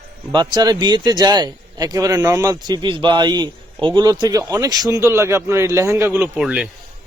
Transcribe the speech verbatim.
বাচ্চারা বিয়েতে যায় একেবারে নর্মাল থ্রি পিস বা এই ওগুলোর থেকে অনেক সুন্দর লাগে আপনার এই লেহেঙ্গাগুলো পরলে।